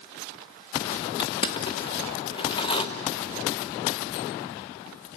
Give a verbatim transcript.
(no speech)